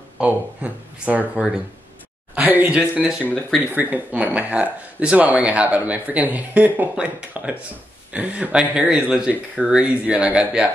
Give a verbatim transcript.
Oh, start recording. I already just finished with a pretty freaking, oh my, my hat. This is why I'm wearing a hat out of my freaking hair. Oh my gosh. My hair is legit crazy right now, guys. Yeah.